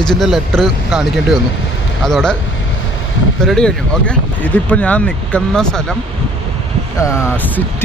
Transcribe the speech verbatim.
ഇതിൻ്റെ ലെറ്റർ കാണിക്കേണ്ടി വന്നു. അതോടെ പരിപാടി കഴിഞ്ഞു. ഓക്കെ, ഇതിപ്പോൾ ഞാൻ നിൽക്കുന്ന സ്ഥലം സിറ്റി